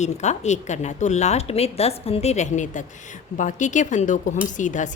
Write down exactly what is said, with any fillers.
इनका एक करना है। तो लास्ट में दस फंदे रहने तक बाकी के फंदों को हम सीधा